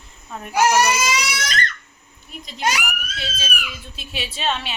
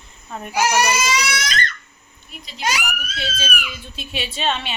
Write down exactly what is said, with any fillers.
আর ওই কাকার বাড়িটাতে দিলাম। নিচে যে দাদু খেয়েছে, জুথি খেয়েছে, আমি